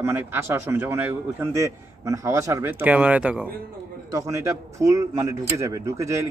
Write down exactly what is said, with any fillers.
মানে আসার সময় যখন ওইখান দিয়ে মানে হাওয়া ছাড়বে তখন তখন এটা ফুল মানে ঢুকে যাবে ঢুকে যায়